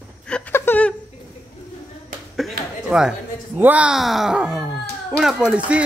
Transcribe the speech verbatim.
Wow. Una policía.